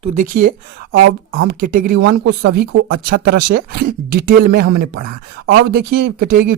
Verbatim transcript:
तो देखिए अब हम कैटेगरी वन को सभी को अच्छा तरह से डिटेल में हमने पढ़ा। अब देखिए कैटेगरी